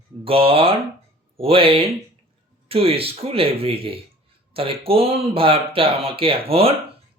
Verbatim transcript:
gone, went to school every day. তাহলে কোন ভার্বটা আমাকে এখন